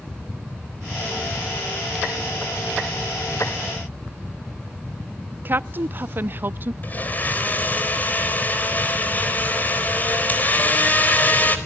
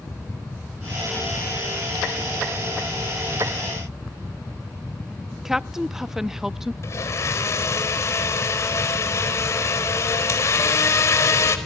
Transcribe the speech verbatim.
Captain Puffin helped him.